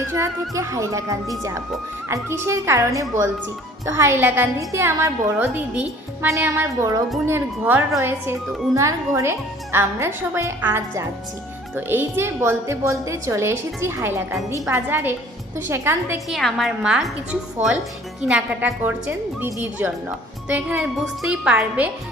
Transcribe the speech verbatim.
ঝরা থেকে হাইলাকান্দি যাব। আর কিসের কারণে বলছি, তো হাইলাকান্দিতে আমার বড় দিদি মানে আমার বড় বোনের ঘর রয়েছে, তো উনার ঘরে আমরা সবাই আজ যাচ্ছি। তো এই যে বলতে বলতে চলে এসেছি হাইলাকান্দি বাজারে। তো সেখান থেকে আমার মা কিছু ফল কেনাকাটা করছেন দিদির জন্য। তো এখানে বুঝতেই পারবে